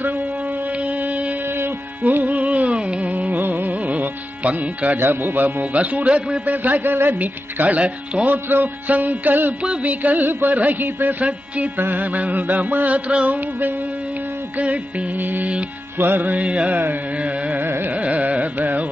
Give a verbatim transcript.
పంకజమువముగ సురకృత సకల నిష్కళ స్తోత్రం సంకల్ప వికల్ప రహిత సచ్చితానంద మాత్రం వెంకటేశ్వర